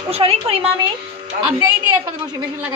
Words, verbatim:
ও sorry করি মামি আপনি এই দিয়ে সাথে বসে মেশিন লাগা